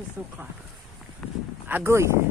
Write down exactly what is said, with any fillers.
Suka. Agoy.